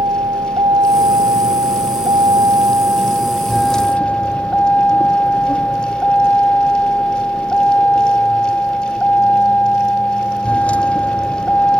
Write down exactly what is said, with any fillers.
(no speech)